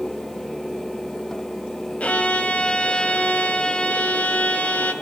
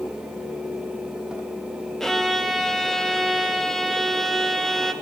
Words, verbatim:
(no speech)